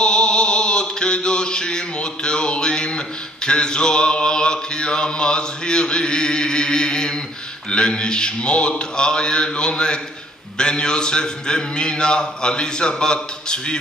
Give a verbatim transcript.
קדושים וטהורים כזוהר הרקיע מזהירים לנשמות אריה לונק בן יוסף ומינה עליזה בת צבי